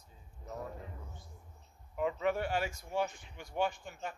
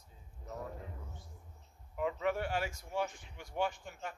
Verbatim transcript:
Lord have mercy. Our brother Alex washed, was washed and baptized